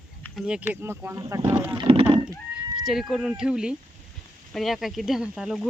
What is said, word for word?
आणि एक एक मकवानाचा कावळा टाकते. खिचडी करून ठेवली पण एकाकी ध्यानात आलं